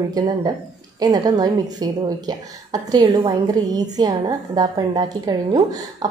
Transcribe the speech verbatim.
ഒഴിക്കുന്നുണ്ട്. എന്നിട്ട് നന്നായി മിക്സ് ചെയ്ത് വയ്ക്കുക. അത്രയേ ഉള്ളൂ. ഭയങ്കര ഈസിയാണ്. ഇതപ്പം ഉണ്ടാക്കി കഴിഞ്ഞു.